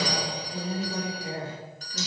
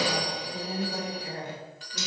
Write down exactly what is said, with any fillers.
Did anybody care?